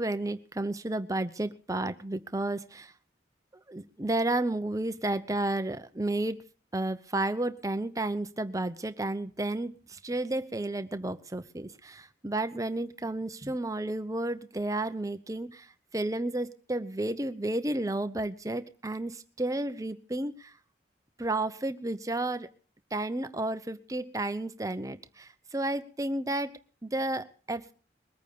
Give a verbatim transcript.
when it comes to the budget part, because there are movies that are made uh, five or ten times the budget and then still they fail at the box office. But when it comes to Mollywood, they are making films at a very very low budget and still reaping profit which are ten or fifty times than it. So I think that the